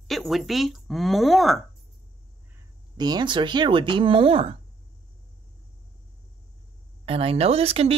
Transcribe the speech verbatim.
it would be more. The answer here would be more. And I know this can be